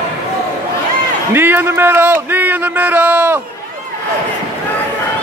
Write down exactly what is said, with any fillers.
Knee in the middle, knee in the middle.